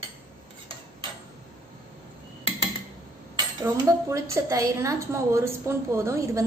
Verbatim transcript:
ரொம்ப புளிச்ச தயிர்னா சும்மா ஒரு ஸ்பூன் போதும். இது வந்து